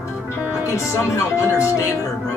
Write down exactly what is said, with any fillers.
I can somehow understand her, bro.